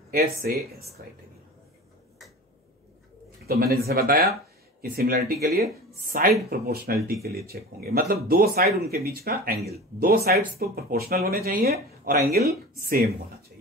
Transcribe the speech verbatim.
S से S criteria. तो मैंने जैसे बताया कि सिमिलरिटी के लिए साइड प्रोपोर्शनलिटी के लिए चेक होंगे, मतलब दो साइड उनके बीच का एंगल, दो साइड्स तो प्रोपोर्शनल होने चाहिए और एंगल सेम होना चाहिए।